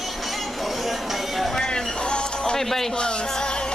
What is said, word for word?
wearing all hey, buddy. Clothes.